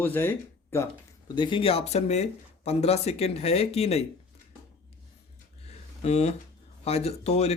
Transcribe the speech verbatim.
हो जाएगा। तो देखेंगे ऑप्शन में पंद्रह सेकेंड है कि नहीं। हाँ, तो